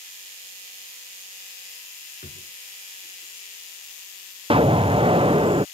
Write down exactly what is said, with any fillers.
(no speech)